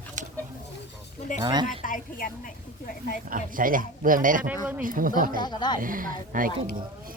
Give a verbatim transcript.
ตายเทียนเนี่ยใช้เลยเบื้องได้เบื้องได้ก็ได้ให้กิน